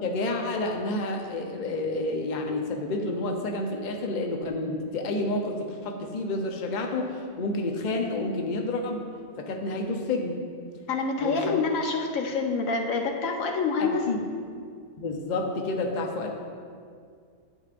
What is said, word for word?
شجاعه لانها يعني سببت له ان هو اتسجن في الاخر، لانه كان اي موقف يتحط فيه بيظهر شجاعته وممكن يتخانق وممكن يضرب، فكانت نهايته السجن. انا متهيألي ان انا شفت الفيلم ده، ده بتاع فؤاد المهندس بالظبط كده، بتاع فؤاد